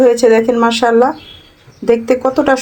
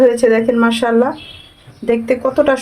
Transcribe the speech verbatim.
হয়েছে দেখেন মাশাআল্লাহ, দেখতে কতটা